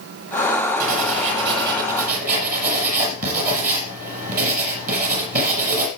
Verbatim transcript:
(no speech)